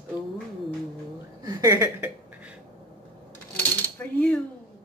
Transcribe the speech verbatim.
Ooh. For you.